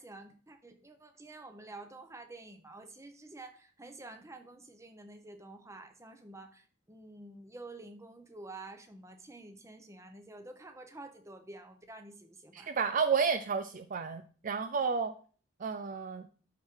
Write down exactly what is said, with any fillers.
喜欢看，因为今天我们聊动画电影嘛，我其实之前很喜欢看宫崎骏的那些动画，像什么嗯幽灵公主啊，什么千与千寻啊那些，我都看过超级多遍，我不知道你喜不喜欢。是吧？啊，我也超喜欢。然后，嗯、